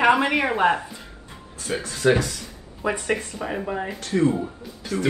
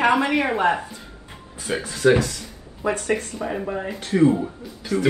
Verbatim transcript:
How many are left? Six. Six. What's six divided by? Two. Two.